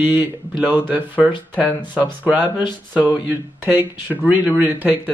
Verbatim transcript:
be below the first ten subscribers, so you take should really really take the